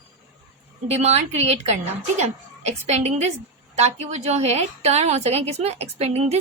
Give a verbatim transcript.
demand create करना, ठीक है, एक्सपेंडिंग दिस, ताकि वो जो है टर्न हो सके किसमें, एक्सपेंडिंग दिस